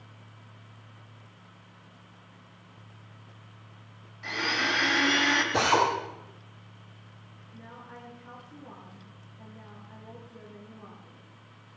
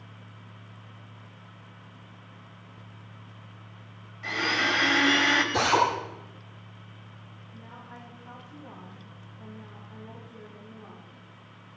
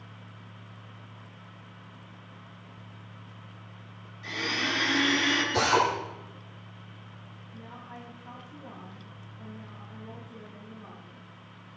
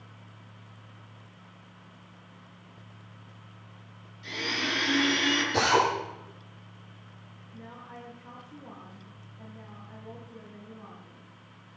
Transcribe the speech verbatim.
Now I have helped you on, and now I will do it any longer.